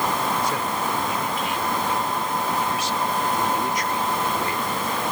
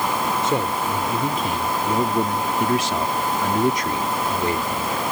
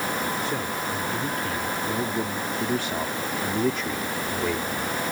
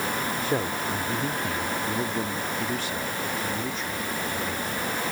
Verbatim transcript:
So, on evening came, they were bidden hither south, under a tree, and waited.